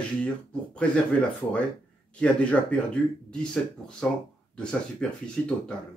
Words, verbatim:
agir pour préserver la forêt qui a déjà perdu dix-sept pour cent de sa superficie totale.